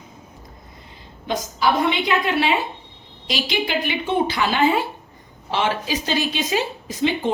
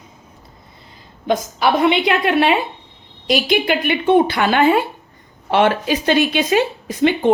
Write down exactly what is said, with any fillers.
बस अब हमें क्या करना है, एक एक कटलेट को उठाना है और इस तरीके से इसमें